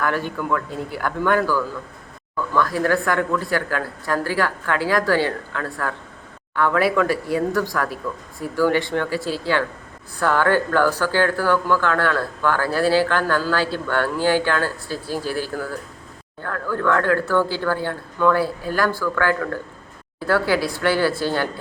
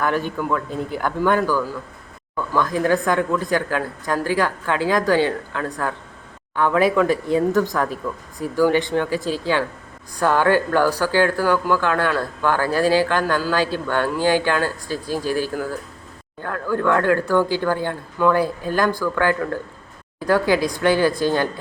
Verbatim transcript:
ആലോചിക്കുമ്പോൾ എനിക്ക് അഭിമാനം തോന്നുന്നു. മഹേന്ദ്രൻ സാറ് കൂട്ടിച്ചേർക്കാണ്. ചന്ദ്രിക കഠിനാധ്വാനി ആണ് സാർ. അവളെ കൊണ്ട് എന്തും സാധിക്കും. സിദ്ധുവും ലക്ഷ്മിയും ഒക്കെ ചിരിക്കുകയാണ്. സാറ് ബ്ലൗസൊക്കെ എടുത്ത് നോക്കുമ്പോൾ കാണുകയാണ് പറഞ്ഞതിനേക്കാൾ നന്നായിട്ട് ഭംഗിയായിട്ടാണ് സ്റ്റിച്ചിങ് ചെയ്തിരിക്കുന്നത്. അയാൾ ഒരുപാട് എടുത്തു നോക്കിയിട്ട് പറയാണ്, മോളെ എല്ലാം സൂപ്പറായിട്ടുണ്ട്. ഇതൊക്കെ ഡിസ്പ്ലേയിൽ വെച്ച് കഴിഞ്ഞാൽ